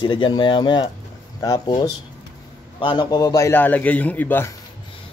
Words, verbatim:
sila dyan maya maya. Tapos paano pa ba ba ilalagay yung iba?